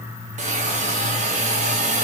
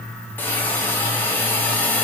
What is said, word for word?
(no speech)